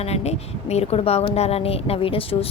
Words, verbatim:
అండి. మీరు కూడా బాగుండాలని నా వీడియోస్ చూసి